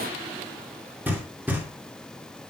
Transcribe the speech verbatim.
(no speech)